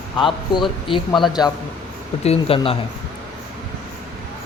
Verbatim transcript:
आपको अगर एक माला जाप प्रतिदिन करना है